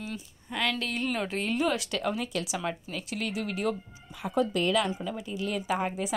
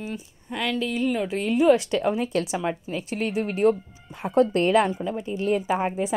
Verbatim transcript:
And ಇಲ್ಲಿ ನೋಡಿರಿ, ಇಲ್ಲೂ ಅಷ್ಟೇ ಅವನೇ ಕೆಲಸ ಮಾಡ್ತೀನಿ. ಆ್ಯಕ್ಚುಲಿ ಇದು ವಿಡಿಯೋ ಹಾಕೋದು ಬೇಡ ಅಂದ್ಕೊಂಡೆ, ಬಟ್ ಇರಲಿ ಅಂತ ಹಾಕಿದೆ.